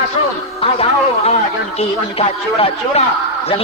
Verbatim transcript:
आ जाओ आज उनकी उनका चूड़ा चूड़ा